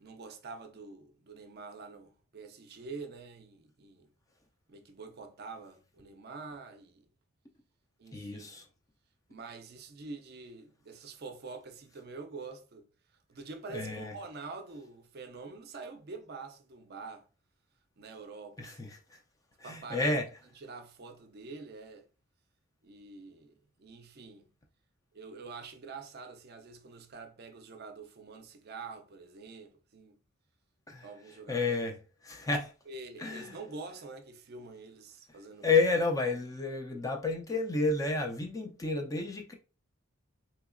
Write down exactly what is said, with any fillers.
não gostava do, do Neymar lá no P S G, né? E, e meio que boicotava o Neymar e... Enfim. Isso. Mas isso de, de dessas fofocas assim também eu gosto. Outro dia parece é. que o Ronaldo, o fenômeno, saiu bebaço de um bar na Europa. O papai é. tirar a foto dele, é. E, e enfim, eu, eu acho engraçado, assim, às vezes quando os caras pegam os jogadores fumando cigarro, por exemplo, assim, alguns jogadores. É. Eles não gostam, né, que filmam eles fazendo... É, não, mas dá pra entender, né? A vida inteira, desde